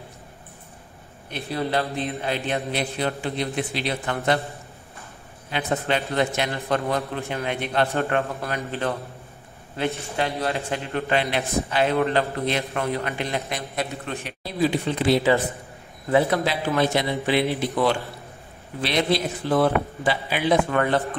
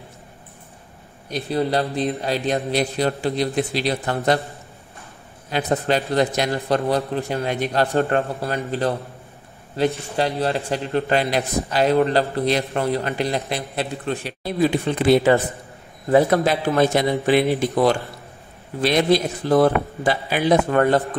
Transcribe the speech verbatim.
If you love these ideas, make sure to give this video a thumbs up and subscribe to the channel for more crochet magic. Also drop a comment below which style you are excited to try next. I would love to hear from you. Until next time, happy crochet. Hey beautiful creators, welcome back to my channel Prairie Decor, where we explore the endless world of